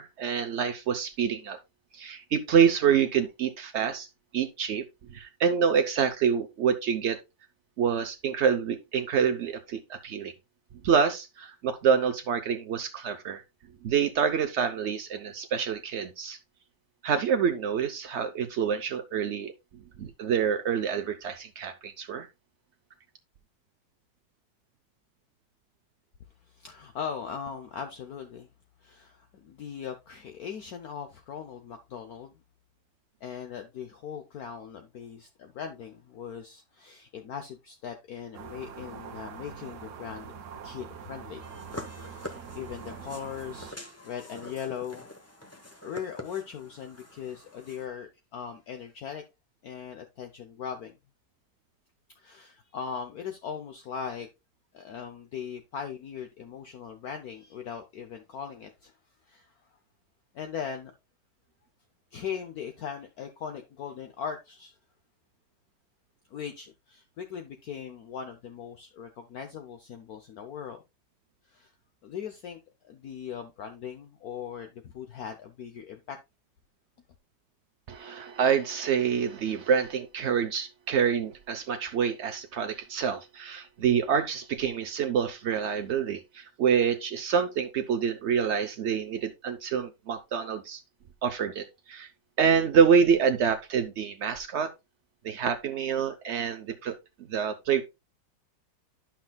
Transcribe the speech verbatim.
and life was speeding up. A place where you could eat fast, eat cheap, and know exactly what you get was incredibly incredibly appe- appealing. Plus, McDonald's marketing was clever. They targeted families and especially kids. Have you ever noticed how influential early their early advertising campaigns were? Oh, um, absolutely. The uh, creation of Ronald McDonald and uh, the whole clown-based branding was a massive step in ma- in uh, making the brand kid-friendly. Even the colors, red and yellow, were, were chosen because they are um, energetic and attention-grabbing. Um, it is almost like um, they pioneered emotional branding without even calling it. And then came the icon- iconic Golden Arch, which quickly became one of the most recognizable symbols in the world. Do you think the uh, branding or the food had a bigger impact? I'd say the branding carried carried as much weight as the product itself. The arches became a symbol of reliability, which is something people didn't realize they needed until McDonald's offered it. And the way they adapted the mascot, the Happy Meal, and the pl- the play